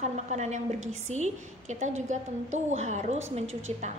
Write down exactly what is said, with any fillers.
makan makanan yang bergizi, kita juga tentu harus mencuci tangan.